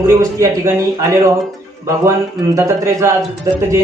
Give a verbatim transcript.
डोंगरी वस्ती या ठिकाणी आलेलो आहोत. भगवान दत्तात्रेयाचा आज दत्त जयंती